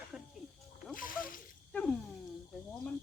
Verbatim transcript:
ขึ้นอีกแล้วมันก็ตึ้งแต่หัวมัน